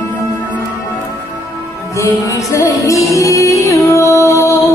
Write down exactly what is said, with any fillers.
There's a hero.